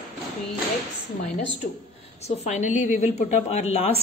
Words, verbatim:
three x minus two. So finally we will put up our last